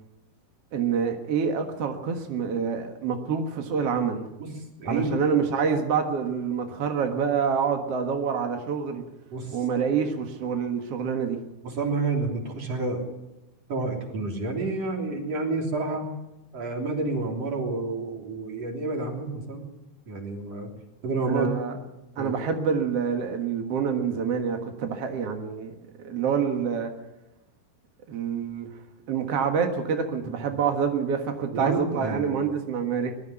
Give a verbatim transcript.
ان ايه اكتر قسم آه، مطلوب في سوق العمل، بص علشان انا هي مش عايز بعد ما اتخرج بقى اقعد ادور على شغل وما بص الاقيش والش- والشغلانه دي. بص اهم حاجه انك تخش حاجه تبع التكنولوجيا، يعني يعني يعني الصراحه آه، مدني وعماره و- ويعني ابعد عنهم مثلا، يعني آه، مدني وعماره. انا انا اه بحب ال- ال- البونة من زمان، يعني كنت بحب يعني اللي هو ال- ال- المكعبات وكده، كنت بحب اقعد ابني بيها، فكنت يا عايز عم اطلع يعني آه، مهندس معماري.